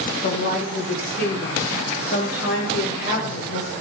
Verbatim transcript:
the light of the sea. Sometimes it has